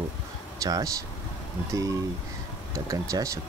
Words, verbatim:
cas nanti tekan cas.